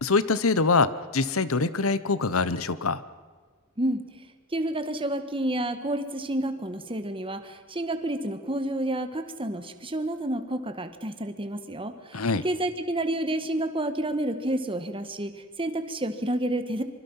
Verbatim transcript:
そういった制度は実際どれくらい効果があるんでしょうか？うん、給付型奨学金や公立進学校の制度には進学率の向上や格差の縮小などの効果が期待されていますよ。はい。経済的な理由で進学を諦めるケースを減らし選択肢を広げる手